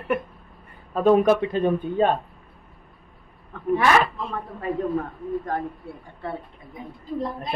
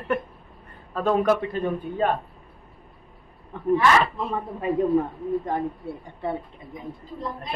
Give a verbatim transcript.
atau ungkap pitha jom ciya ha mama to bhai jom ma ni jani ke atar